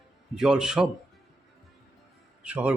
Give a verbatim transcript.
জল সব শহর